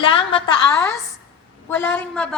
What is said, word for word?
Lang mataas, wala ring mababa.